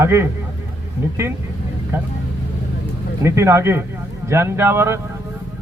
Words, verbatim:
आगे नितीन नितीन आगे झेंड्यावर